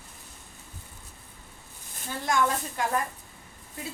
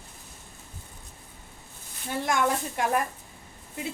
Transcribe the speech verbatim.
நல்ல அழகு கலர்.